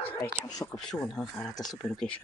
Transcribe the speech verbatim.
Stai, c'è un socco su, no? Sarà super che